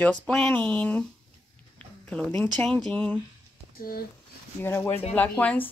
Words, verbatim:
Just planning. Clothing changing. You're gonna wear the black ones?